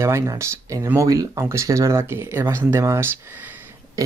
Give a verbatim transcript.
de Binance en el móvil, aunque sí que es verdad que es bastante más